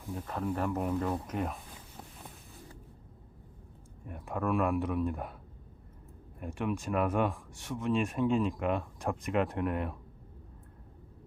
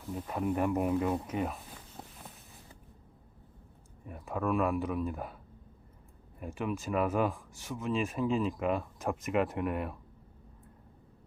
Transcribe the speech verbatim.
이제 다른 데 한번 옮겨 볼게요. 예, 바로는 안 들어옵니다. 예, 좀 지나서 수분이 생기니까 접지가 되네요.